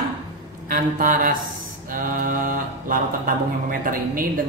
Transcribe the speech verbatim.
antara uh, larutan tabung yang meter ini dengan